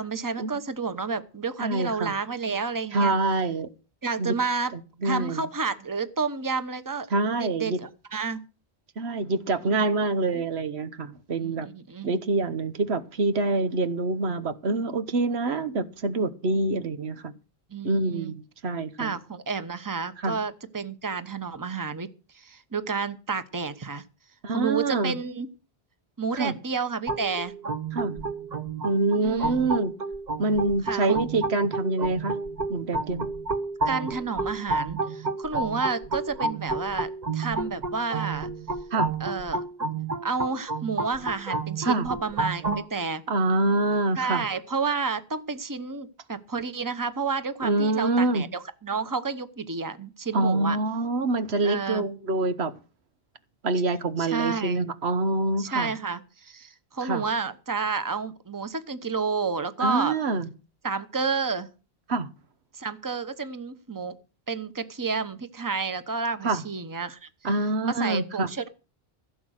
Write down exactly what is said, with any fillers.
มาใช้มันก็สะดวกเนาะ แบบด้วยคใชวา่มที่เราค่ะ ล้างไว้แล้ว อะไรใชเง่ ี้ย อยากจะมาหยิบจับทง่าย ำข้าวผัด หรือต้มยำอะไรก็ใช่ เด็ด หยิบ ๆ ออกมา ใช่ หยิบจับง่ายมากเลย อะไรอย่างเงี้ยค่ะ เป็อืนแบบม วิๆ ๆ ธีอย่างหนึ่งที่แบบพี่ได้เรียนรู้มาแบบ เออ โอเคนะ แบบสะดวกดี อะไรอย่างเงี้ยค่ะ อือืม ม ใช่คค่ะ ่ะ ของแอมนะคะ ค่ก็ะ จะเป็นการถนอมอาหารวิ โดยการตากแดดค่ะ อของหนูจะเป็นา หมูคแด่ดเดีะ ยวค่ะพี่แต่ ค่ะ อือืม ม มันค่ะ ของ ใช้วิธีการทำยังไงคะ? หมูแดดเดียว การถนอมอาหาร ของหนูอะก็จะเป็นแบบว่า ทำแบบว่า ค่เอ่อ ะ เอา ห หมูอะค่ะ หั่นเป็นคชิ้่นพะ อประมาณค่ะพี่แต่ อา ใช่ ค่ะ เพราะว่าต้องเป็นชิ้นแบบพอดีนะคะ เพราะว่าด้วยคอืวามที่เราตากแดด เดี๋ยว ม ข น้องเขาก็ยุบอยู่ดีอะ ชิ้นอ๋อ หมูอะ มันจะเเออ ล็กลงโดยแบบปริยายของมัในช่ เลยใช่ไหมคะ? อ๋อ ใช่ค่ะ ค่ะ ของคหนู่ะ อะจะเอาหมูสัก หนึ่ง กิโล แล้วก็ อา สาม เกลอ ค่ะ สาม เกลอ ก็จะมีหมู เป็นกระเทียม พริกไทย แล้วก็รากผคั่ะ ชี อย่างเงี้ยค่ะ อา มาใส่ผคง่ะ ชู